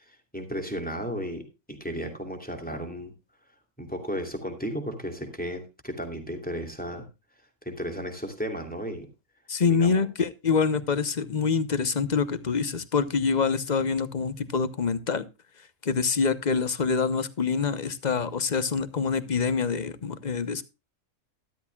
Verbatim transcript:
impresionado y, y quería como charlar un, un poco de esto contigo porque sé que, que también te interesa, te interesan estos temas, ¿no? Y Sí, digamos, mira que igual me parece muy interesante lo que tú dices, porque yo igual estaba viendo como un tipo documental que decía que la soledad masculina está, o sea, es una, como una epidemia de, eh, de